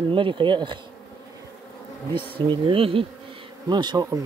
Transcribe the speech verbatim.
الملكة يا أخي. بسم الله ما شاء الله.